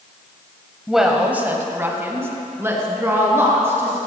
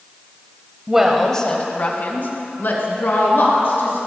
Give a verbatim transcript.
"Well," said the ruffians, "let's draw lots to see.